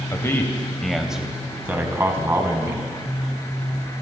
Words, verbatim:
"A thief," he answered, "that I caught robbing me."